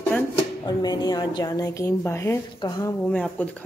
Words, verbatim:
और मैंने आज जाना है कहीं बाहर, कहाँ वो मैं आपको दिखा